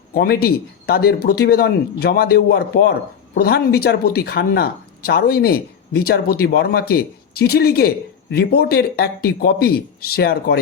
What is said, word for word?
Committee তাদের প্রতিবেদন জমা দেওয়ার পর প্রধান বিচারপতি খান্না চারই মে বিচারপতি বর্মাকে চিঠি লিখে রিপোর্টের একটি কপি শেয়ার করে।